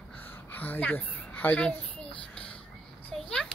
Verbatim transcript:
hide, hide, hide. So yeah.